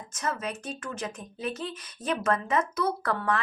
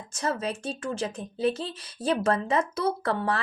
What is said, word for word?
अच्छा व्यक्ति टूट जाते, लेकिन ये बंदा तो कमाल